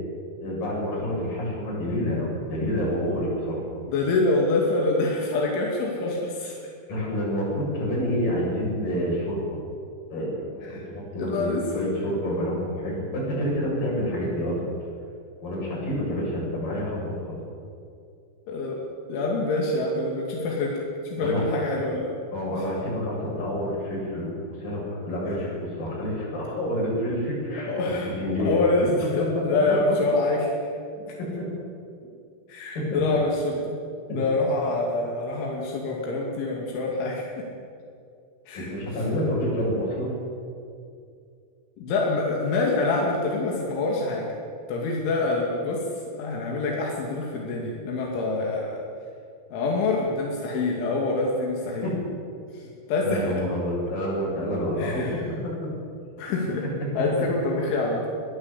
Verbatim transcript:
بعد مرحلة الحشو دي ليلة، دي ليلة ومقرف بصراحة. ده ليلة والله فعلا. ده على كام شهر بس. احنا المفروض كمان ايه عايزين آه، شوربة. آه، المفروض تحط يا نهار مثلا اسود. كوباية شوربة معاهم او حاجة، فانت كده كده بتعمل الحاجات دي اكتر، وانا مش هسيبك يا باشا، انت معايا خطوة بخطوة. آه، يا عم ماشي يا عم، لما تشوف اخرتها تشوف انا هتعمل ه... حاجة حلوة ولا لا. اه انا هسيبك اصلا تقور فلفل وكوسة و... لا بلاش كوسة، خليك تقور الفلفل والبتنجان اول يا اسطى، لا يا عم مش هقول حاجة. ده انا اعمل الشوربة. ده اروح أ- اروح اعمل الشوربة بكرامتي وانا مش هقول حاجة. انت مش هتعملها طبيخ جنبه اصلا؟ لا م- ماشي، انا هعمل طبيخ بس ما هوش حاجة. الطبيخ ده بص هنعمل لك احسن طبيخ في الدنيا، انما ط... اعمر ده مستحيل، اقور قصدي مستحيل. انت عايز ماشي يا عم تاكل. خلاص، انا موافق، انا اللي هقور. عايز تاكل طبيخ يا عم.